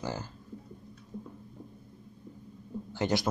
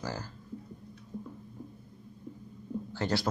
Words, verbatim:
Конечно,